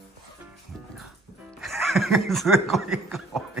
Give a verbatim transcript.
すごい顔。